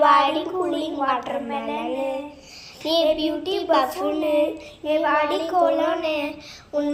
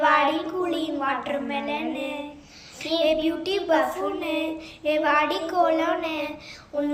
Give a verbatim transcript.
Evading cooling watermelon, a beauty buffoon, evading colon.